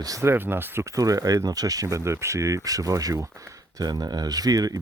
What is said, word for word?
z drewna, struktury, a jednocześnie będę przy, przywoził ten żwir i